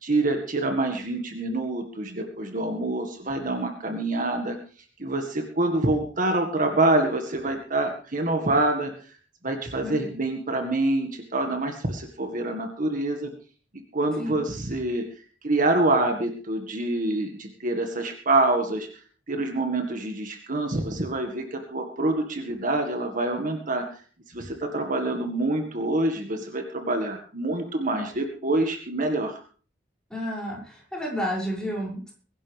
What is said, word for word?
tira tira mais vinte minutos depois do almoço, vai dar uma caminhada, que você, quando voltar ao trabalho, você vai estar renovada, vai te fazer bem para a mente e tal, ainda mais se você for ver a natureza. E quando Sim. você criar o hábito de, de ter essas pausas, ter os momentos de descanso, você vai ver que a tua produtividade ela vai aumentar. E se você está trabalhando muito hoje, você vai trabalhar muito mais depois e melhor. Ah, é verdade, viu?